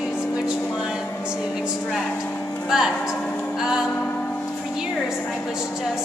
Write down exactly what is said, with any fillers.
choose which one to extract. But um, for years I was just